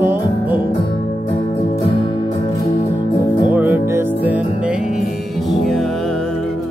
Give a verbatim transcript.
oh, for a destination.